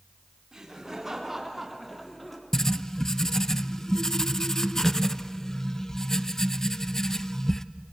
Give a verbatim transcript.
(no speech)